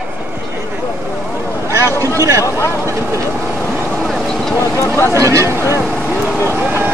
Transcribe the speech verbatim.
Ayak kim kuret?